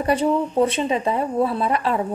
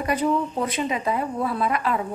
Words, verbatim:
का जो पोर्शन रहता है वो हमारा आर